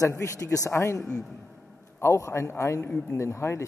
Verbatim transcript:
ist ein wichtiges Einüben, auch ein Einüben in Heiligkeit.